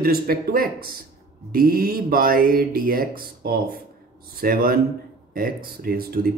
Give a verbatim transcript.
with respect to x. D by dx of seven x raised to the